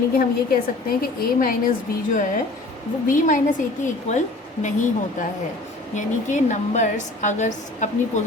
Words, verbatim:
कि हम ये कह सकते हैं कि ए माइनस बी जो है वो बी माइनस ए के इक्वल नहीं होता है, यानी कि नंबर्स अगर अपनी